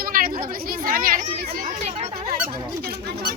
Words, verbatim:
আমি আরে তুলেছি